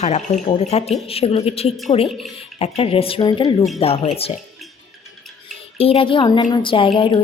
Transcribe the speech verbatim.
খারাপ হয়ে পড়ে থাকে সেগুলোকে ঠিক করে একটা রেস্টুরেন্টের লুক দেওয়া হয়েছে। এর আগে অন্যান্য জায়গায়